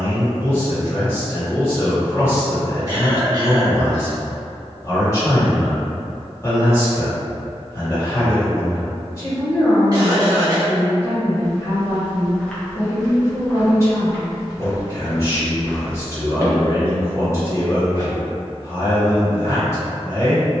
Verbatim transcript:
also dressed, and also across the bed, and longwise, are a Chinaman, a Lascar, and a haggard woman. She hung around the walls and looked at me, half laughing, like a beautiful, loving child. What can she rise to under any quantity of opium? Higher than that, eh?